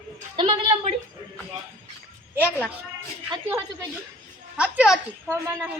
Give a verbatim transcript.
તમારે કેટલા પડી? એક લાખ. સાચું સાચું કહેજો. સાચું સાચું ખબર ના